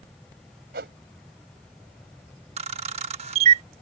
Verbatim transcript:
(no speech)